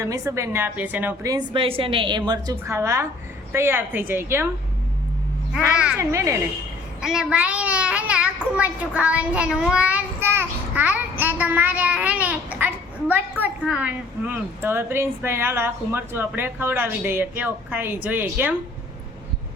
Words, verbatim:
મીસુબેનને આપીએ છીએ અને પ્રિન્સભાઈ છે ને એ મરચું ખાવા તૈયાર થઈ જાય. કેમ? હા છે ને મેલે ને અને બાઈને હે ને આખું મરચું ખાવાનું છે ને હું હાલ ને તો મારે હે ને બટકો જ ખાવાનું. હમ તો હવે પ્રિન્સભાઈ હાલો આખું મરચું આપણે ખવડાવી દઈએ, કેવો ખાઈ જોઈએ. કેમ?